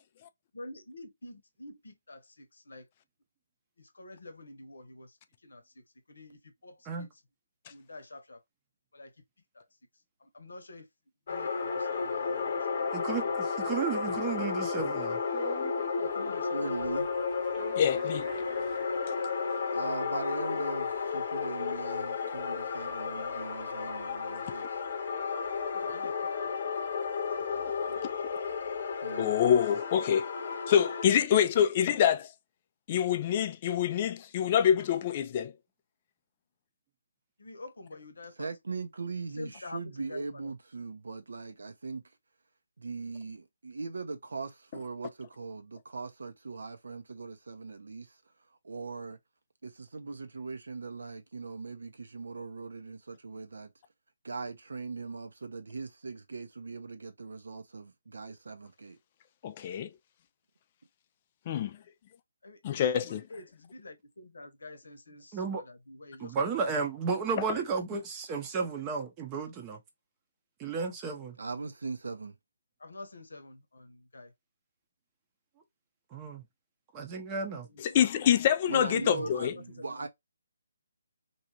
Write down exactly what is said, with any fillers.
But he, he peaked he peaked at six. Like his current level in the war, he was peaking at six. He couldn't if he pops Uh, it, he would die sharp sharp. But like he peaked at six. I'm, I'm not sure if you know I'm not saying that. I'm not sure. he couldn't. He couldn't. He couldn't do the seven now. He couldn't do seven. Really? Yeah, Lee. Uh, by the end of Super Bowl, yeah, he couldn't do seven. Oh, okay. So is it wait? So is it that he would need? He would need. He would not be able to open it then? He will open, but you die fast. Technically, he should be able to, but like I think the either the costs for what's it called, the costs are too high for him to go to seven at least, or it's a simple situation that like you know maybe Kishimoto wrote it in such a way that Guy trained him up so that his six gates would be able to get the results of Guy's seventh gate. Okay. Hmm. I mean, Interesting. It's, it's a bit like the thing that Guy senses. No, but but you know, um, but no, but they can open um, seven now in Boruto now. He learned seven. I haven't seen seven. I've not seen seven on Guy. Hmm. I think I know. Is is seven not Gate of Joy? Well, I,